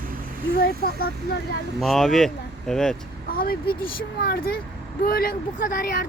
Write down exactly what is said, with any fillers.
Yuvayı patlattılar geldi. Mavi. Evet. Abi bir dişim vardı. Böyle bu kadar yerde